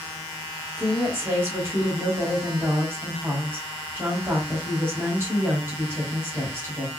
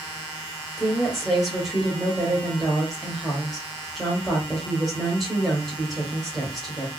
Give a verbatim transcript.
Feeling that slaves were treated no better than dogs and hogs, John thought that he was none too young to be taking steps to get